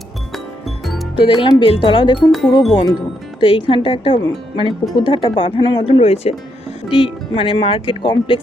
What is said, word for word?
তো দেখলাম বেলতলাও দেখুন পুরো বন্ধ। তো এইখানটা একটা মানে পুকুর ধারটা বাঁধানো মতন রয়েছে, মানে মার্কেট কমপ্লেক্স